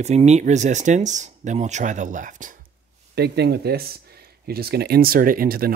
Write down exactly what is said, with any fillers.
If we meet resistance, then we'll try the left. Big thing with this, you're just going to insert it into the